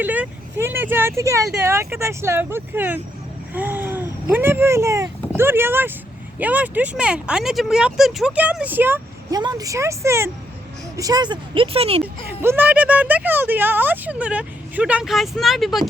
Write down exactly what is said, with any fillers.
Fil Necati geldi arkadaşlar, bakın. Bu ne böyle? Dur, yavaş. Yavaş, düşme. Anneciğim, bu yaptığın çok yanlış ya. Yaman, düşersin. Düşersin. Lütfen in. Bunlar da bende kaldı ya. Al şunları. Şuradan kaysınlar bir bakayım.